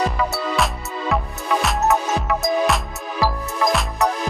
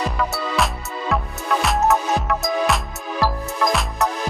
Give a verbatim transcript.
(no speech)